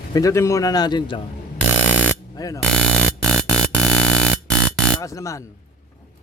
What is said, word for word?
Pindutin muna natin to. Ayun o. Lakas naman.